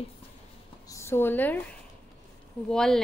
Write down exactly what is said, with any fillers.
solar wall lamp.